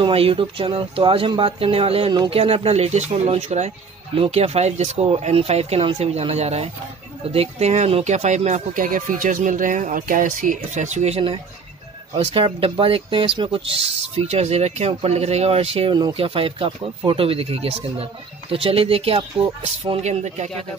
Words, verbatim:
तो my YouTube channel. तो आज हम बात करने वाले हैं, नोकिया ने अपना लेटेस्ट फ़ोन लॉन्च करा है, नोकिया फाइव, जिसको एन फाइव के नाम से भी जाना जा रहा है। तो देखते हैं नोकिया फाइव में आपको क्या क्या फीचर्स मिल रहे हैं और क्या इसकी स्पेसिफिकेशन है। और इसका आप डब्बा देखते हैं, इसमें कुछ फीचर्स दे रखे हैं, ऊपर लिख रहेगा, और ये नोकिया फाइव का आपको फ़ोटो भी दिखेगी इसके अंदर। तो चलिए देखिए आपको इस फ़ोन के अंदर क्या क्या कर